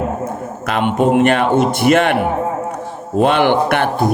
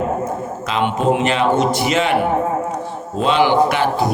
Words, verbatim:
kampungnya ujian, wal kadu